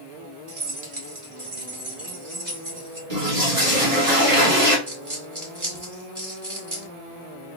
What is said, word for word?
(no speech)